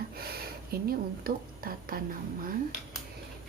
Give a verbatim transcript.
Ini untuk tata nama